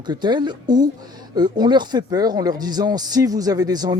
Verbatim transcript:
que tel, où euh, on leur fait peur en leur disant si vous avez des ennuis,